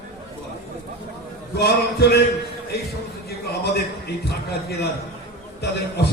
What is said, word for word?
গোয়ার অঞ্চলের এই সমস্ত যেগুলো আমাদের এই ঢাকা জেলার তাদের